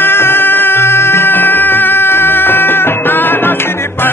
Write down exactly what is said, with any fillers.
(no speech)